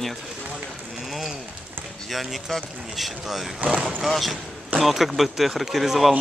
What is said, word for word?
Нет. Ну, я никак не считаю. Игра покажет. Ну вот как бы ты характеризовал